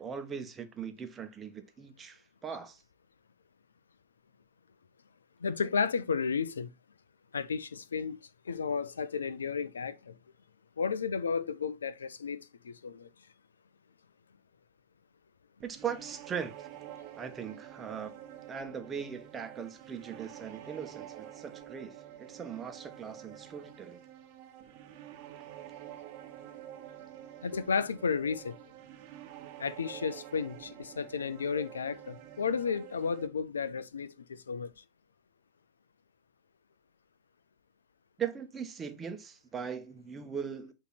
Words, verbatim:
always hit me differently with each pass. That's a classic for a reason. Atticus Finch is all such an enduring character. What is it about the book that resonates with you so much? It's quite strength, I think, uh, and the way it tackles prejudice and innocence with such grace. It's a masterclass in storytelling. That's a classic for a reason. Atticus Finch is such an enduring character. What is it about the book that resonates with you so much? Definitely *Sapiens* by Yuval